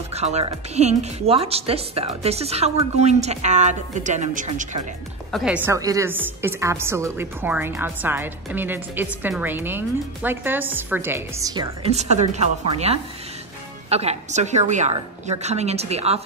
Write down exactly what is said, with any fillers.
color of pink. Watch this though. This is how we're going to add the denim trench coat in. Okay, so it is, it's absolutely pouring outside. I mean, it's, it's been raining like this for days here in Southern California. Okay, so here we are. You're coming into the office.